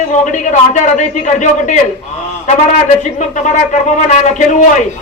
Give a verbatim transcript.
મોગડી કે રાજા હૃદયથી કરજો પટેલ. તમારા નસીબમાં તમારા કર્મમાં ના લખેલું હોય